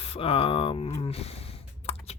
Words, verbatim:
um, let's